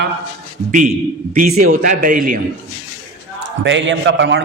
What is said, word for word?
B, B से होता है बेरिलियम। बेरिलियम का परमाणु